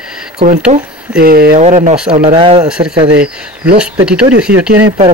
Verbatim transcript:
comentó. Eh, ahora nos hablará acerca de los petitorios que ellos tienen para